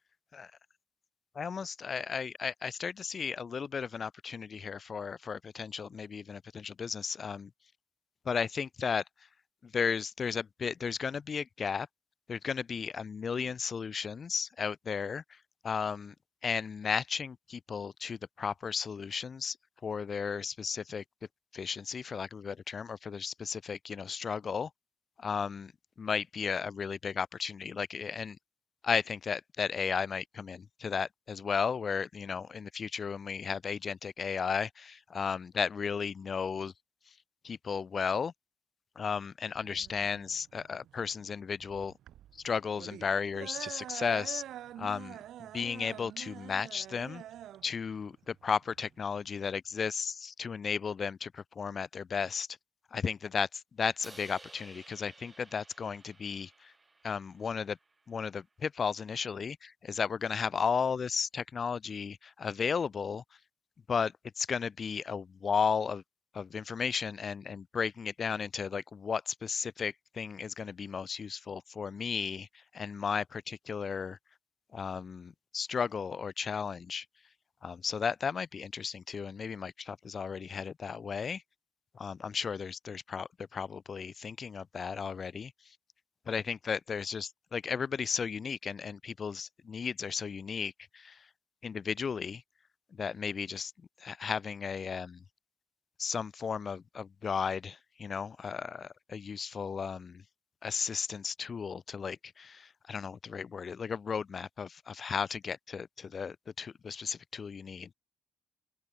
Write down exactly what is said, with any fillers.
I almost I, I I I start to see a little bit of an opportunity here for for a potential, maybe even a potential business. Um, but I think that there's there's a bit there's going to be a gap. There's going to be a million solutions out there, um, and matching people to the proper solutions for their specific deficiency, for lack of a better term, or for their specific, you know, struggle, um, might be a, a really big opportunity. Like, eh, and I think that that A I might come in to that as well, where, you know, in the future when we have agentic A I, um, that really knows people well, um, and understands a, a person's individual struggles and barriers to success, um, being able to match them to the proper technology that exists to enable them to perform at their best. I think that that's that's a big opportunity because I think that that's going to be, um, one of the one of the pitfalls initially is that we're going to have all this technology available, but it's going to be a wall of of information, and and breaking it down into like what specific thing is going to be most useful for me and my particular, um, struggle or challenge. Um, so that that might be interesting too, and maybe Microsoft is already headed that way. Um, I'm sure there's there's pro they're probably thinking of that already. But I think that there's just like everybody's so unique, and and people's needs are so unique individually that maybe just h- having a, um, some form of, of guide, you know, uh, a useful, um, assistance tool to, like, I don't know what the right word is, like a roadmap of of how to get to to the the tool, the specific tool you need.